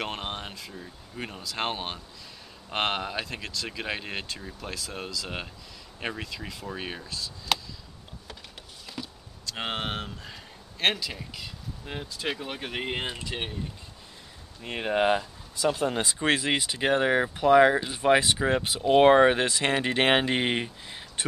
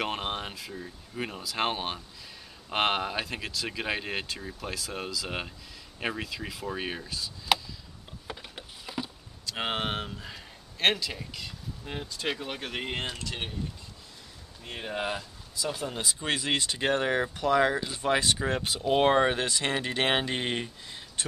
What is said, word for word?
going on for who knows how long. Uh, I think it's a good idea to replace those uh, every three, four years. Um, intake. Let's take a look at the intake. Need uh, something to squeeze these together, pliers, vice grips, or this handy dandy